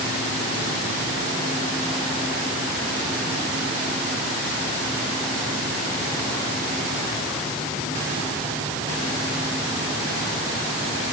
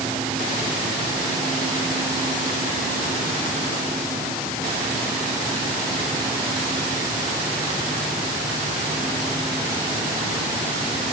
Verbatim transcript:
(no speech)